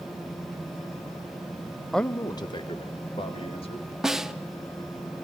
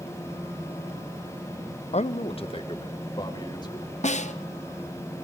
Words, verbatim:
I don't know what to think of Bobby Answer.